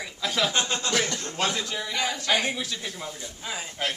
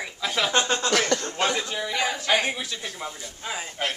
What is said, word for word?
Wait, was it Jerry? Yeah, it was Jerry. I think we should pick him up again. All right. All right.